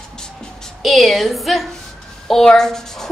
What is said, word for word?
is, or